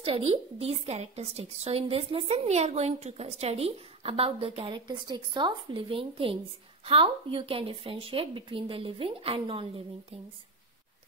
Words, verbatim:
study these characteristics. So in this lesson we are going to study about the characteristics of living things. How you can differentiate between the living and non-living things.